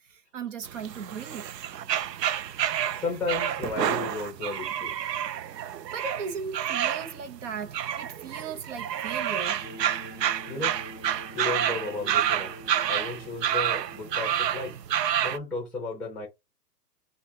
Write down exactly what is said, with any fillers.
I'm just trying to breathe. Sometimes surviving is also a victory. But it doesn't feel like that. It feels like failure. You know, we don't talk about this enough. Silence shows the good parts of life. No one talks about the night